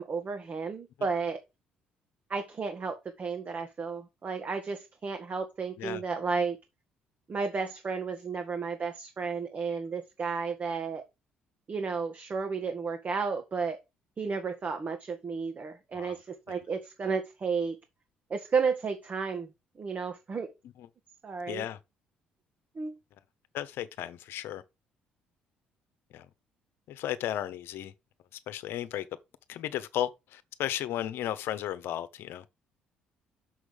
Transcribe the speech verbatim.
over him, but I can't help the pain that I feel. Like, I just can't help thinking Yeah. that, like, my best friend was never my best friend, and this guy that, you know, sure, we didn't work out, but he never thought much of me either, and Oh, it's just like, man. it's gonna take it's gonna take time, you know, for Mhm. sorry. Yeah. Mm. Yeah. It does take time for sure. Yeah. Things like that aren't easy, especially any breakup can be difficult, especially when, you know, friends are involved, you know?